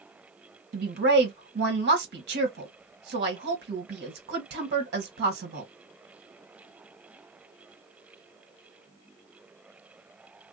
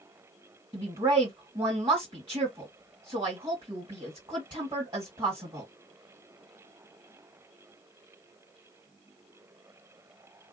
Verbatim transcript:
To be brave one must be cheerful, so I hope you will be as good-tempered as possible."